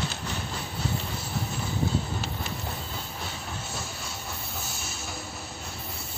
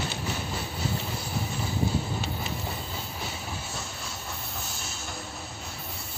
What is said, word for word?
(no speech)